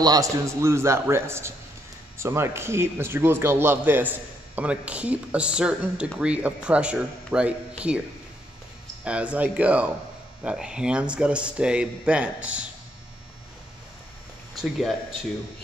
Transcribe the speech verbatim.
A lot of students lose that wrist. So I'm gonna keep, Mister Gould's gonna love this, I'm gonna keep a certain degree of pressure right here. As I go, that hand's gotta stay bent to get to